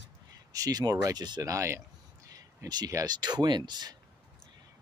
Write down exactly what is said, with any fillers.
she's more righteous than I am. And she has twins.